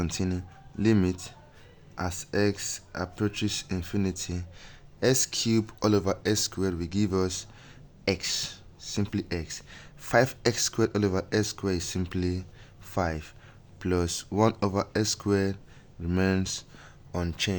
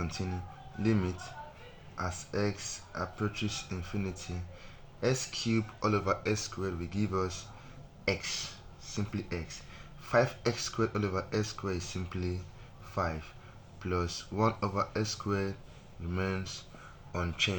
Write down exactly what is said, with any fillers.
continue. Limit as x approaches infinity, s cubed all over s squared will give us x, simply x. five x squared all over s squared is simply five, plus one over s squared remains unchanged.